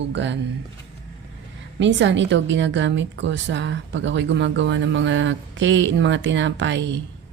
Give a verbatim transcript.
Minsan ito ginagamit ko sa pag ako'y gumagawa ng mga cake, mga tinapay.